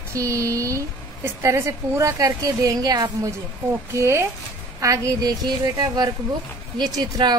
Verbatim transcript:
कि इस तरह से पूरा करके देंगे आप मुझे। ओके, आगे देखिए बेटा वर्कबुक, ये चित्रा